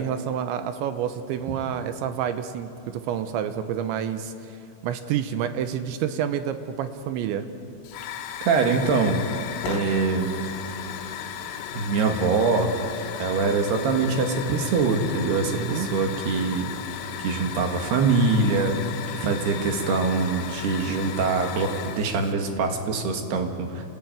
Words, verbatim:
Em relação à sua voz, você teve uma, essa vibe, assim, que eu tô falando, sabe? Essa coisa mais, mais triste, mais, esse distanciamento da, por parte da família. Cara, então, é... minha avó, ela era exatamente essa pessoa, entendeu? Essa pessoa que, que juntava a família, que fazia questão de juntar, deixar no mesmo espaço pessoas que estão com